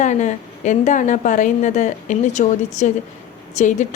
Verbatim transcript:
എന്താണ് എന്താണ് പറയുന്നത് എന്ന് ചോദിച്ച് ചെയ്തിട്ടുണ്ട്.